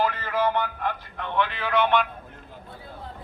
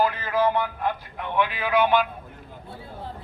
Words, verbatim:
Oliur Rahman Oliur Rahman